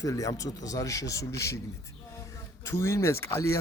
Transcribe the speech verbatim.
ამ წუთას არის შესული შიგნით. თუ ვინმეს კალია